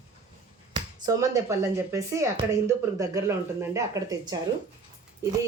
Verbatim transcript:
సోమందేపల్లి అని చెప్పేసి అక్కడ హిందూపూర్కి దగ్గరలో ఉంటుందండి, అక్కడ తెచ్చారు. ఇది